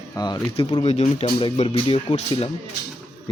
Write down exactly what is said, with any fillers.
আর ইতিপূর্বে জমিটা আমরা একবার ভিডিও করছিলাম।